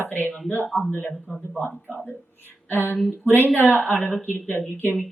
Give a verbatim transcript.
சர்க்கரையை வந்து அந்த அளவுக்கு வந்து பாதிக்காது. குறைந்த அளவுக்கு இருக்கிற கிளைக்கெமிக்